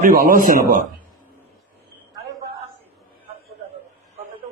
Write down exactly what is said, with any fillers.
আপনি ভালো আছেন আপা?